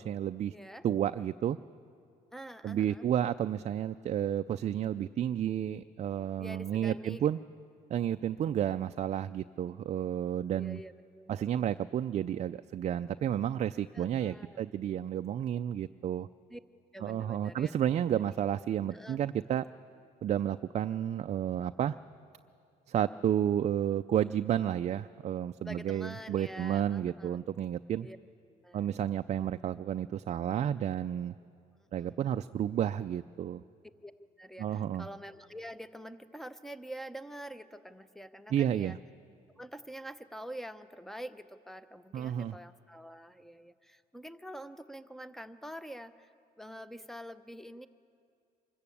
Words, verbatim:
yang lebih Iya. tua gitu, Ah, heeh lebih heeh. tua atau misalnya, eee, posisinya lebih tinggi, eee, Iya, ngingetin disegani pun gitu. eee, ngingetin pun nggak masalah gitu, eee, dan Iya iya, betul. pastinya mereka pun jadi agak segan, tapi memang resikonya ya Heeh. kita jadi yang diomongin gitu. Iya, Heeh bener heeh, bener tapi ya. sebenarnya nggak masalah sih, yang penting Heeh. kan kita udah melakukan, eee, apa, satu, eee, kewajibanlah ya, eee, Sebagai sebagai teman sebagai ya, teman heeh gitu, heeh. untuk ngingetin Iya, kalau bener. misalnya apa yang mereka lakukan itu salah dan mereka pun harus berubah gitu. Iya, bener ya. Heeh heeh. Kalau memang iya dia teman kita harusnya dia denger gitu kan, Mas, ya, karena kan Iya ya iya. teman pastinya ngasih tahu yang terbaik gitu kan, nggak mungkin Mhm ngasih tahu yang mhm. salah, iya iya. Mungkin kalau untuk lingkungan kantor ya, eee, bisa lebih ini